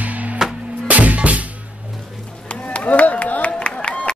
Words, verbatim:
Good, done.